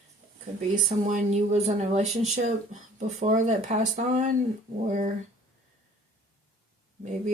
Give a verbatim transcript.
Could be someone you was in a relationship before that passed on, or maybe